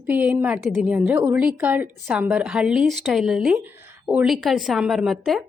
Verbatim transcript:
ಏನು ಮಾಡ್ತಿದ್ದೀನಿ ಅಂದರೆ ಹುರುಳಿಕಾಳು ಸಾಂಬಾರು ಹಳ್ಳಿ ಸ್ಟೈಲಲ್ಲಿ ಹುರುಳಿಕಾಳು ಸಾಂಬಾರು ಮತ್ತು